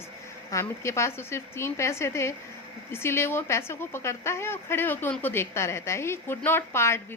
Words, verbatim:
हामिद के पास तो सिर्फ तीन पैसे थे, इसीलिए वो पैसों को पकड़ता है और खड़े होकर उनको देखता रहता है। He could not part with